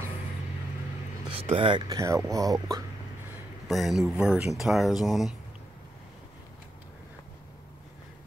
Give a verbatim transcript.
The Stack Catwalk. Brand new version tires on them.